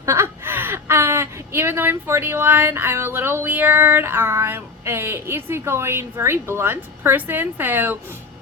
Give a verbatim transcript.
uh, even though I'm forty-one, I'm a little weird. I'm a easygoing, very blunt person, so